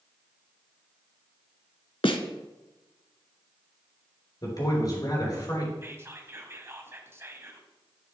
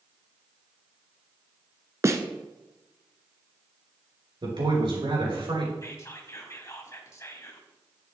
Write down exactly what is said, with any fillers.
The boy was rather frightened.